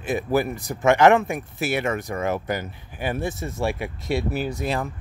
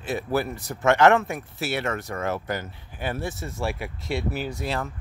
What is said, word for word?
it wouldn't surprise. I don't think theaters are open, and this is like a kid museum.